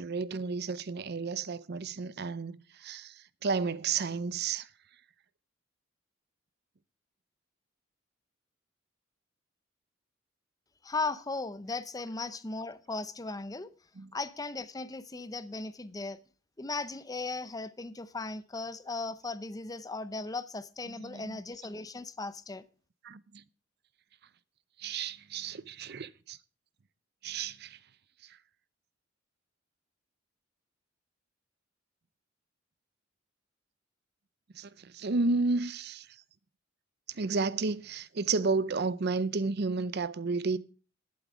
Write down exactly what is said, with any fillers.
accelerating research in areas like medicine and climate science. Ha ho, that's a much more positive angle. I can definitely see that benefit there. Imagine A I helping to find cures uh, for diseases or develop sustainable energy solutions faster. Mm, exactly. It's about augmenting human capability